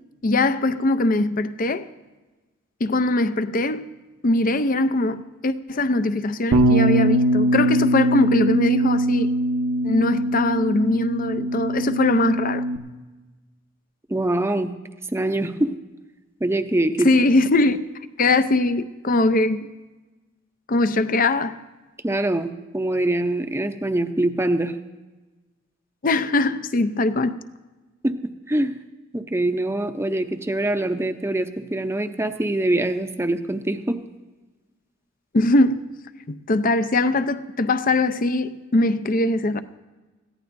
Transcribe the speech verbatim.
Y ya después como que me desperté y cuando me desperté miré y eran como esas notificaciones que ya había visto. Creo que eso fue como que lo que me dijo así, no estaba durmiendo del todo. Eso fue lo más raro. Wow, qué extraño. Oye, que, que Sí, sí, quedé así como que, como choqueada. claro, como dirían en España, flipando. Sí, tal cual. Ok, no, oye, qué chévere hablar de teorías conspiranoicas y de viajes astrales contigo. Total, si a un rato te pasa algo así, me escribes ese rato.